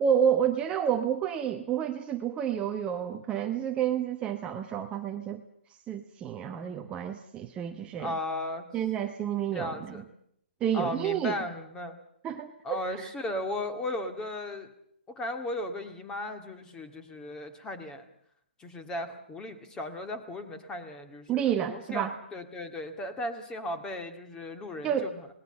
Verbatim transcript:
我我我觉得我不会不会就是不会游泳，可能就是跟之前小的时候发生一些事情，然后就有关系，所以就是啊，现在心里面有的，这样子。对，有哦，明白阴影。明白。呃，是我我有个，我感觉我有个姨妈，就是就是差点就是在湖里，小时候在湖里面差点就是溺了是吧？掉，对对对，但但是幸好被就是路人救救出来。